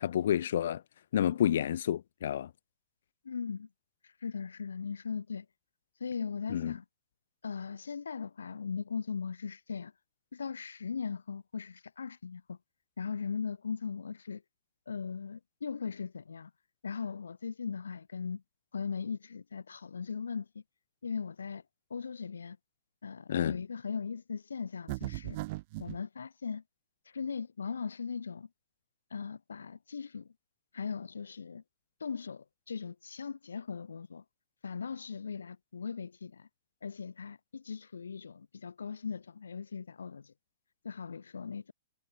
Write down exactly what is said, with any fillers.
他不会说那么不严肃，知道吧？嗯，是的，是的，您说的对。所以我在嗯。想，呃，现在的话，我们的工作模式是这样，不知道十年后或者是二十年后，然后人们的工作模式，呃，又会是怎样？然后我最近的话也跟朋友们一直在讨论这个问题，因为我在欧洲这边，呃，有一嗯。个很有意思的现象，就是我们发现是那往往是那种，呃，把技术还有就是动手这种相结合的工作，反倒是未来不会被替代，而且它一直处于一种比较高薪的状态，尤其是在澳洲这边，就好比说那种。